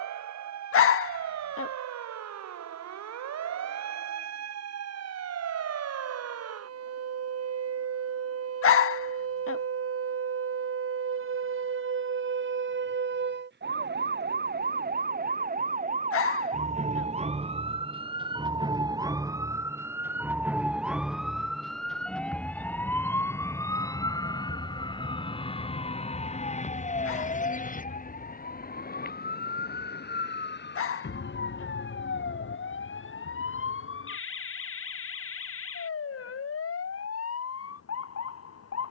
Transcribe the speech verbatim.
(no speech)